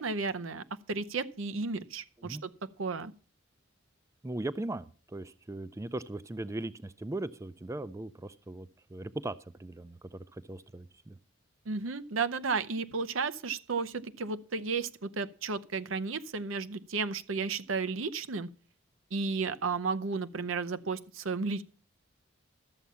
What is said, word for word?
наверное, авторитет и имидж. Вот Мгм. что-то такое. Ну, я понимаю. То есть, э, это не то, чтобы в тебе две личности борются, у тебя был просто вот репутация определенная, которую ты хотел строить у себя. Мгм. Да-да-да. И получается, что всё-таки вот есть вот эта чёткая граница между тем, что я считаю личным и, а, могу, например, запостить в своем ли